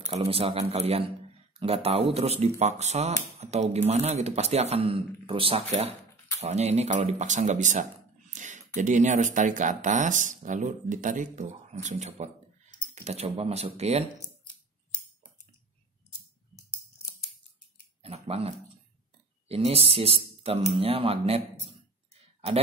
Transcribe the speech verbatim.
Kalau misalkan kalian nggak tahu terus dipaksa atau gimana gitu, pasti akan rusak ya. Soalnya ini kalau dipaksa nggak bisa. Jadi ini harus tarik ke atas, lalu ditarik tuh, langsung copot. Kita coba masukin. Enak banget. Ini sistemnya magnet.